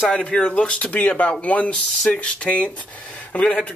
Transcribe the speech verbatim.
side of here looks to be about one sixteenth. I'm going to have to